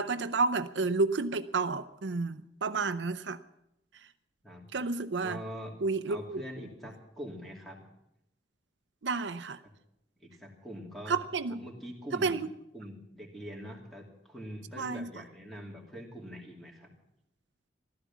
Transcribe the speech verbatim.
ก็จะต้องแบบเออลุกขึ้นไปตอบอ่าประมาณนั้นค่ะครับก็รู้สึกว่าก็อุ๊ยรู้เอาเพื่อนอีกสักกลุ่มไหมครับได้ค่ะอีกสักกลุ่มก็ถ้าเป็นเมื่อกี้กลุ่มถ้าเป็นกลุ่มเด็กเรียนเนาะแต่คุณเติ้ใช่ลแบบอยากค่ะ แนะนำแบบเพื่อนกลุ่มไหนอีกไหมครับ